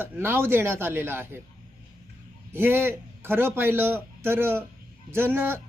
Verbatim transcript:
नाव देण्यात आलेलं आहे. हे खरं पाहिलं तर जन